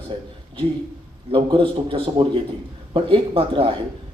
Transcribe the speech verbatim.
जी लवकरच तुमच्यासमोर येतील. पण एक मात्र आहे